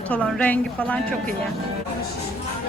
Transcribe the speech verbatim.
Olan rengi falan çok iyi.